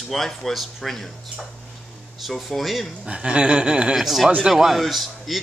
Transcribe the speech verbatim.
His wife was pregnant. So for him, it was the wife. He